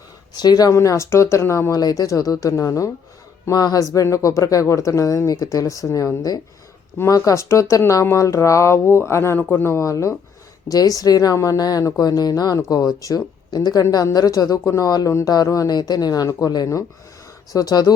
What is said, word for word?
శ్రీరాముని అష్టోత్తర నామాలు అయితే చదువుతున్నాను. మా హస్బెండ్ కొబ్బరికాయ కొడుతున్నది మీకు తెలుస్తూనే ఉంది. మాకు అష్టోత్తర నామాలు రావు అని అనుకున్న వాళ్ళు జై శ్రీరామ్ అనే అనుకోనైనా అనుకోవచ్చు. ఎందుకంటే అందరూ చదువుకున్న వాళ్ళు ఉంటారు అని అయితే నేను అనుకోలేను. సో చదువు